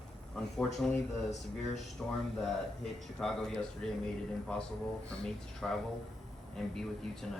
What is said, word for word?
Unfortunately, the severe storm that hit Chicago yesterday made it impossible for me to travel and be with you tonight.